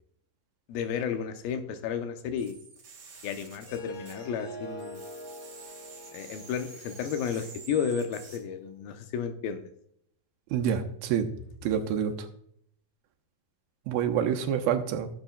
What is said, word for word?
De ver alguna serie, empezar alguna serie y y animarte a terminarla sin eh, en plan, sentarte con el objetivo de ver la serie, no no sé si me entiendes. Ya, sí, te capto, te capto. Pues igual eso me falta.